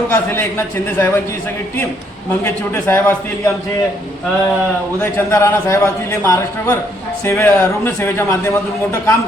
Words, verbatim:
असलेले एकनाथ शिंदे साहेबांची सगळी टीम, मंगेश चिवटे साहेब असतील, आमचे उदयचंद्र राणा साहेब असतील, हे महाराष्ट्रभर सेवे रुग्णसेवेच्या माध्यमातून मोठं काम